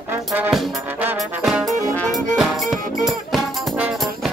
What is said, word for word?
(no speech)